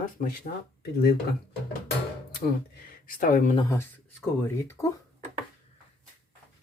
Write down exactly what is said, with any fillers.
Смачна підливка. От. Ставимо на газ сковорідку.